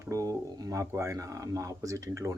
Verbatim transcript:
అప్పుడు మాకు ఆయన మా ఆపోజిట్ ఇంట్లో